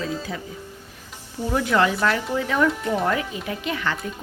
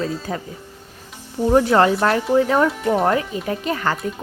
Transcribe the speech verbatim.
করে দিতে হবে। পুরো জল বার করে দেওয়ার পর এটাকে হাতে